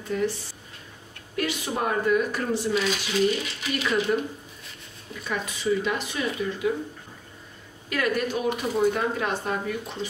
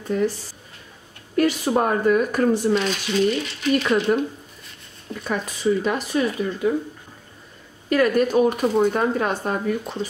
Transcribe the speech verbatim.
Patates, bir su bardağı kırmızı mercimeği yıkadım. Birkaç suyla süzdürdüm. Bir adet orta boydan biraz daha büyük kuru